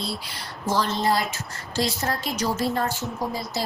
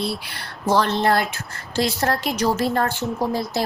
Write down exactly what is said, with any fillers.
walnut, तो इस तरह के जो भी नट्स उनको मिलते हैं